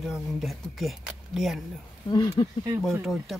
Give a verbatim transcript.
đường đẹp kìa đèn bờ trôi tập